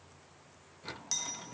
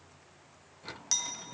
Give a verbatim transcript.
(no speech)